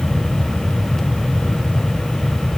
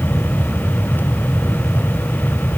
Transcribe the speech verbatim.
(no speech)